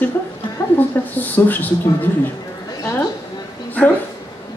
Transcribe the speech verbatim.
C'est pas, pas une grande personne. Sauf chez ceux qui me dirigent. Hein? Sauf